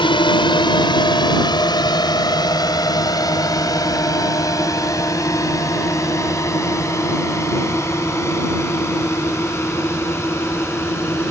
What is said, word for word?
(no speech)